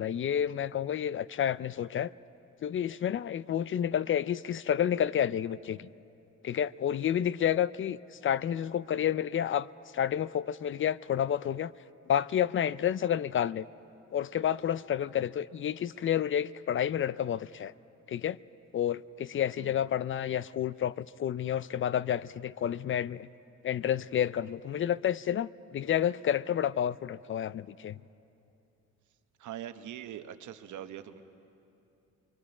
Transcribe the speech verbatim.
ये मैं कहूँगा ये अच्छा है आपने सोचा है, क्योंकि इसमें ना एक वो चीज़ निकल के आएगी, इसकी स्ट्रगल निकल के आ जाएगी बच्चे की, ठीक है? और ये भी दिख जाएगा कि स्टार्टिंग से जिसको करियर मिल गया, अब स्टार्टिंग में फोकस मिल गया, थोड़ा बहुत हो गया, बाकी अपना एंट्रेंस अगर निकाल ले और उसके बाद थोड़ा स्ट्रगल करे, तो ये चीज़ क्लियर हो जाएगी कि पढ़ाई में लड़का बहुत अच्छा है, ठीक है? और किसी ऐसी जगह पढ़ना या स्कूल प्रॉपर स्कूल नहीं है और उसके बाद आप जाके सीधे कॉलेज में एडमि एंट्रेंस क्लियर कर लो, तो मुझे लगता है इससे ना दिख जाएगा कि कैरेक्टर बड़ा पावरफुल रखा हुआ है आपने पीछे। हाँ यार, ये अच्छा सुझाव दिया तुमने।